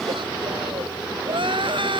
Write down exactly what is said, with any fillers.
Ah!